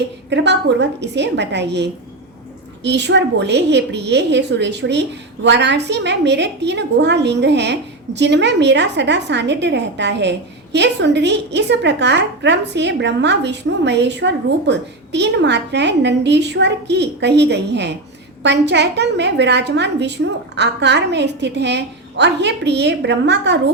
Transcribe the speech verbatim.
कृपा पूर्वक इसे बताइए। ईश्वर बोले, हे प्रिय, हे सुरेश्वरी, वाराणसी में मेरे तीन गुहा लिंग हैं जिनमें मेरा सदा सानिध्य रहता है। हे सुंदरी, इस प्रकार क्रम से ब्रह्मा विष्णु महेश्वर रूप तीन मात्राएं नंदीश्वर की कही गई हैं। पंचायतन में विराजमान विष्णु आकार में स्थित हैं और हे प्रिय, ब्रह्मा का रूप